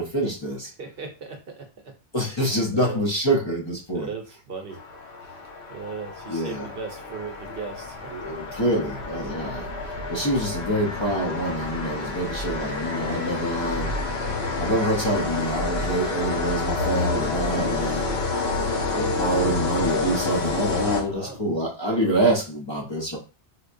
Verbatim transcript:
finish this. It was just nothing but sugar at this point. That's funny. Yeah, she yeah. saved the best for the guests. Yeah, clearly. I was like, all right. But she was just a very proud woman, you know, just making sure, like, you know, I never learned. I remember her telling me, you know, I was very early to raise my family. I had to, like, borrow money or do something. I was like, oh, that's cool. I, I didn't even ask him about this.